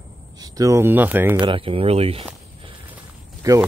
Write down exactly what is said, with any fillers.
Still nothing that I can really go